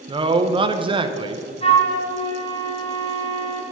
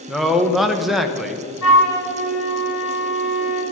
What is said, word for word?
No, not exactly.